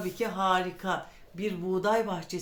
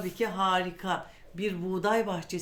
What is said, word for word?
Tabii ki harika bir buğday bahçesi